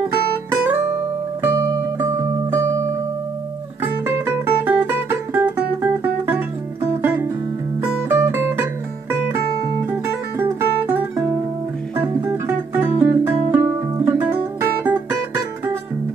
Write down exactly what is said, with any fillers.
(no speech)